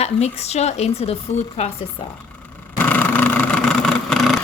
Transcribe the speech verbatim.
that mixture into the food processor.